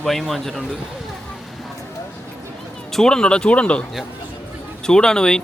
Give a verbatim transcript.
Wine വാങ്ങിച്ചിട്ടുണ്ട്. ചൂടുണ്ടോടാ? ചൂടുണ്ടോ? ചൂടാണ് വൈൻ.